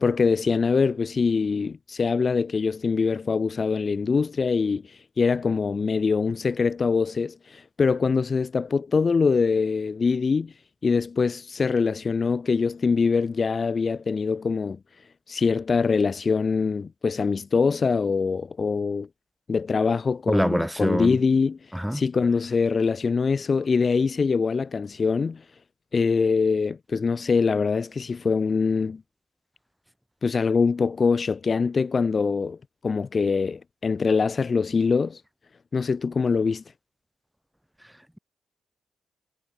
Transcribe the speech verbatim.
porque decían, a ver, pues sí, se habla de que Justin Bieber fue abusado en la industria y, y era como medio un secreto a voces, pero cuando se destapó todo lo de Diddy y después se relacionó que Justin Bieber ya había tenido como cierta relación pues amistosa o, o de trabajo con, con Colaboración. Diddy, Ajá. sí, cuando se relacionó eso y de ahí se llevó a la canción, eh, pues no sé, la verdad es que sí fue un pues algo un poco choqueante cuando como que entrelazas los hilos. No sé tú cómo lo viste.